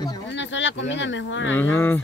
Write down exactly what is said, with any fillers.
Una sola comida mejor. Uh-huh.